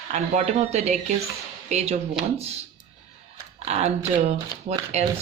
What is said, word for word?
and bottom of the deck is Page of Wands. And uh, what else